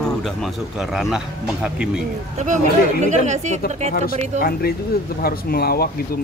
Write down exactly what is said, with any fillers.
Udah masuk ke ranah menghakimi. Tapi Om dengar nggak sih terkait kabar itu? Andre itu tetap harus melawak gitu.